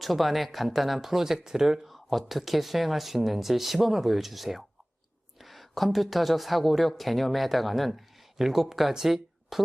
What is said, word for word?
초반에 간단한 프로젝트를 어떻게 수행할 수 있는지 시범을 보여주세요. 컴퓨터적 사고력 개념에 해당하는 일곱 가지